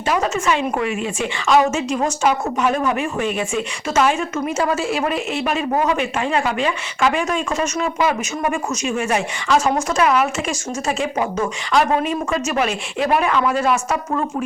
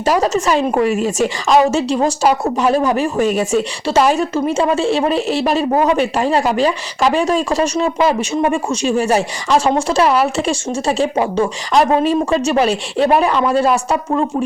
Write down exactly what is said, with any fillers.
তাও তাতে সাইন করে দিয়েছে আর ওদের ডিভোর্সটা খুব ভালোভাবেই হয়ে গেছে। তো তাই তো তুমি তো আমাদের এবারে এই বাড়ির বউ হবে, তাই না কাবিয়া? কাবিয়া তো এই কথা শোনার পর ভীষণভাবে খুশি হয়ে যায় আর সমস্তটা আড়াল থেকে শুনতে থাকে পদ্ম। আর বনি মুখার্জি বলে, এবারে আমাদের রাস্তা পুরোপুরি